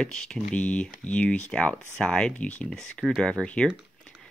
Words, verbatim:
which can be used outside using the screwdriver here.